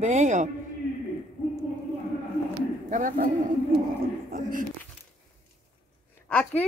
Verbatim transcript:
Bem, ó. Aqui